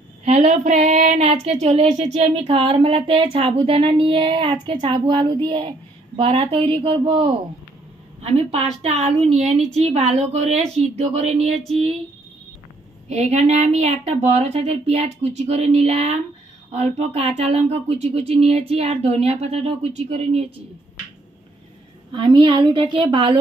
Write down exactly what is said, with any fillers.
Hello friend, আজকে চলে এসেছি আমি খাওয়ার মেলাতে সাবুদানা নিয়ে। আজকে সাবু আলু দিয়ে বড়া তৈরি করব। আমি পাঁচটা আলু নিয়ে নিয়েছি, ভালো করে সিদ্ধ করে নিয়েছি। এখানে আমি একটা বড় সাইজের পেঁয়াজ কুচি করে নিলাম, অল্প কাঁচা লঙ্কা কুচি কুচি নিয়েছি, আর ধনিয়া পাতাটাও কুচি করে নিয়েছি। আমি আলুটাকে ভালো